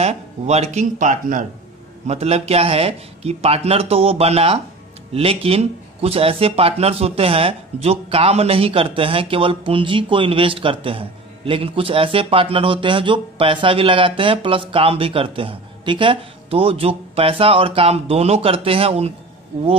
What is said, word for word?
Working partner. मतलब क्या है कि पार्टनर तो वो बना, लेकिन कुछ ऐसे पार्टनर्स होते हैं जो काम नहीं करते हैं, केवल पूंजी को इन्वेस्ट करते हैं। लेकिन कुछ ऐसे पार्टनर होते हैं जो पैसा भी लगाते हैं प्लस काम भी करते हैं। ठीक है, तो जो पैसा और काम दोनों करते हैं उन वो